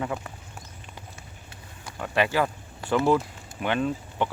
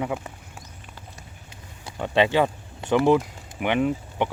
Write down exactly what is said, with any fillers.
นะครับแตกยอดสมบูรณ์เหมือนปก